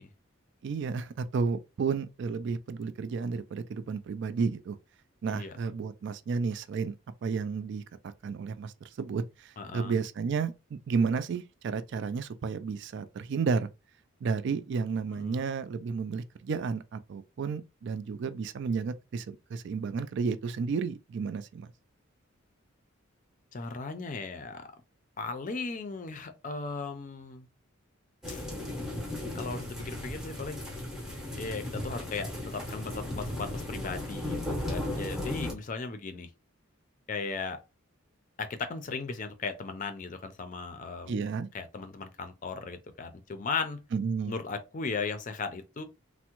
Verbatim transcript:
Iya, ataupun, eee, lebih peduli kerjaan daripada kehidupan pribadi gitu. Nah, Iya. eee, buat Masnya nih selain apa yang dikatakan oleh Mas tersebut, eee, Heeh. biasanya gimana sih cara-caranya supaya bisa terhindar dari yang Mhm. namanya lebih memilih kerjaan ataupun dan juga bisa menjaga kese keseimbangan kerja itu sendiri, gimana sih, Mas? Caranya ya, paling, mmm, kalau dipikir-pikir sih paling, ya kita tuh harus kayak tetapkan batas-batas pribadi gitu kan. Jadi misalnya begini, kayak, ah, kita kan sering biasanya tuh kayak temenan gitu kan sama, eee, Iya, kayak teman-teman kantor gitu kan. Cuman mhm. menurut aku ya yang sehat itu